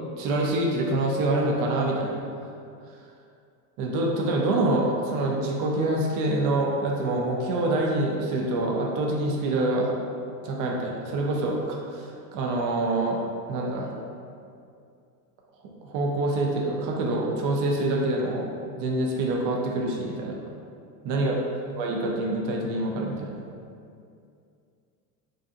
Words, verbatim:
釣られすぎてる可能性はあるのかなみたいな。でど、例えばどの、その自己啓発系のやつも目標を大事にすると圧倒的にスピードが高いみたいな。それこそ、かあのーなんだ、ほ方向性っていうか角度を調整するだけでも全然スピードが変わってくるし、みたいな。何がいいかっていう具体的に分かるみたいな。